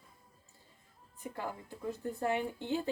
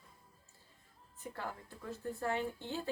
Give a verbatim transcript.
Цікавий також дизайн. І є